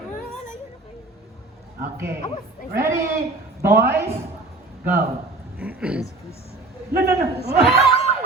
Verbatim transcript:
Okay. Ready? Boys, go. No, no, no.